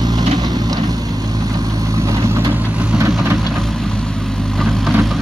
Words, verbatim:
(no speech)